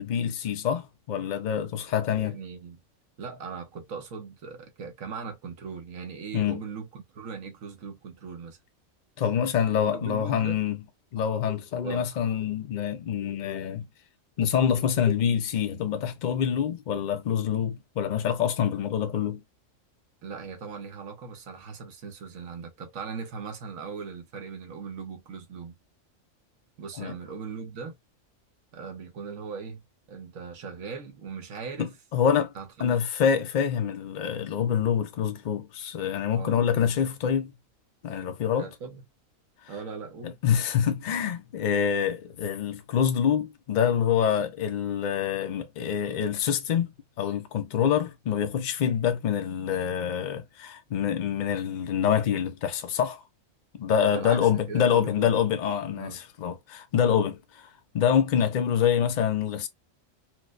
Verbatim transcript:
بي ال سي صح ولا ده تصحى حاجة تانية؟ يعني لا، انا كنت اقصد ك- كمعنى الكنترول، يعني ايه اوبن مم. لوب كنترول، يعني ايه كلوزد لوب كنترول مثلا. طب مثلا لو الاوبن لو لوب ده هن لو هنخلي اه مثلا ن... ن... نصنف مثلا البي ال سي هتبقى تحت اوبن لوب ولا كلوز لوب ولا مالهاش علاقة أصلا بالموضوع ده كله؟ لا، هي طبعا ليها علاقه بس على حسب السنسورز اللي عندك. طب تعالى نفهم مثلا الاول الفرق بين الاوبن لوب والكلوزد لوب. بص يا عم، الاوبن لوب ده آه بيكون اللي هو ايه، انت شغال ومش عارف هو انا انت انا هتخلص. فا... فاهم الاوبن لوب والكلوزد لوب، بس يعني ممكن اه اقول لك انا شايفه طيب، يعني لو في غلط. اتفضل. اه لا لا قول. الكلوزد لوب ده اللي هو السيستم او الكنترولر ما بياخدش فيدباك من ال من من النواتج اللي بتحصل، صح؟ ده ده العكس الاوبن كده، ده ده الاوبن ده الاوبن لوب. الاوبن اه انا اه اسف اتلخبطت. ده الاوبن، ده ممكن نعتبره زي مثلا